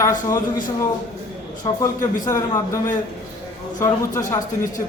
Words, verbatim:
তার সহযোগী সহ সকলকে বিচারের মাধ্যমে সর্বোচ্চ শাস্তি নিশ্চিত